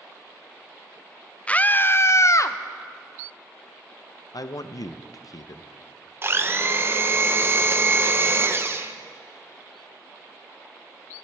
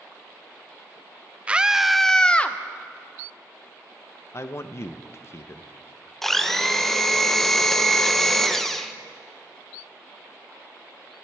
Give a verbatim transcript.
I want you to feed him.